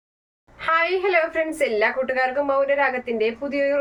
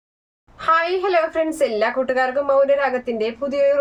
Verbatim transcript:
hi hello friends, എല്ലാ കൂട്ടുകാർക്കും മൗനരാഗത്തിന്റെ പുതിയൊരു